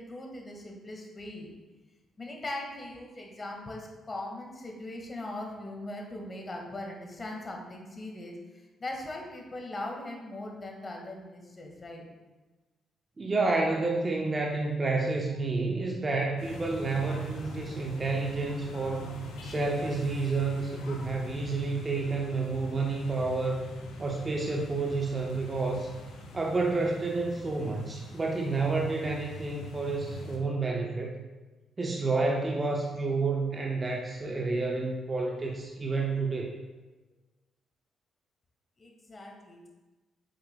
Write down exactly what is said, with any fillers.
truth in the simplest way. Many times he used examples, common situation or humor to make Akbar understand something serious. That's why people loved him more than the other ministers, right? Yeah, another thing that impresses me is that people never use this intelligence for selfish reasons. He could have easily taken more money, power, or special position because Akbar trusted him so much. But he never did anything for his own benefit. His loyalty was pure, and that's rare in politics even today. Exactly.